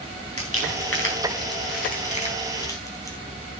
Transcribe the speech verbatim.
(no speech)